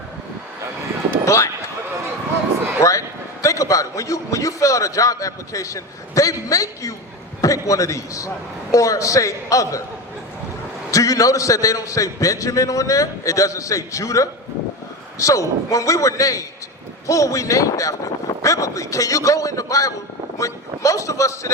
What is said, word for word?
Black, right? Think about it. When you when you fill out a job application, they make you pick one of these or say other. Do you notice that they don't say Benjamin on there? It doesn't say Judah. So when we were named, who are we named after? Biblically, can you go in the Bible when most of us today